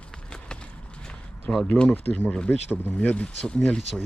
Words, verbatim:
Trochę glonów też może być, to będą mieli co, mieli co